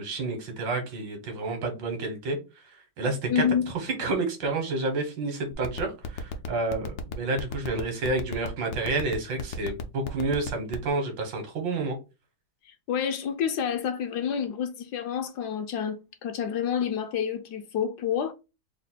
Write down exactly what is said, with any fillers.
Chine, et cetera, qui étaient vraiment pas de bonne qualité. Et là, c'était Mhm. catastrophique comme expérience. J'ai jamais fini cette peinture. Euh, mais là, du coup, je viens de réessayer avec du meilleur matériel et c'est vrai que c'est beaucoup mieux. Ça me détend. J'ai passé un trop bon moment. Ouais, je trouve que ça, ça fait vraiment une grosse différence quand tu as, quand tu as vraiment les matériaux qu'il faut pour.